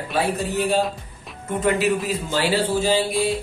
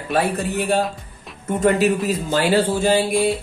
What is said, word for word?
apply करिएगा, to twenty rupees minus हो जाएंगे,